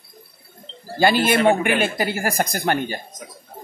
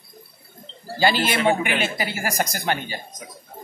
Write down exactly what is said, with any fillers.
यानी ये mock drill एक तरीके से सक्सेस मानी जाए।